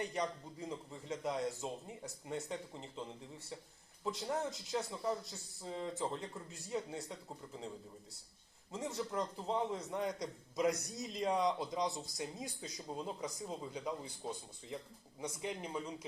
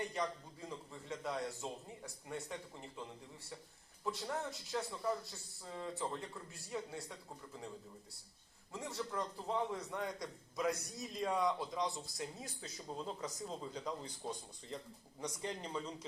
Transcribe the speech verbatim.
як будинок виглядає зовні, на естетику ніхто не дивився. Починаючи, чесно кажучи, з цього, Ле Корбюзьє на естетику припинили дивитися. Вони вже проектували, знаєте, Бразилія, одразу все місто, щоб воно красиво виглядало із космосу, як наскельні малюнки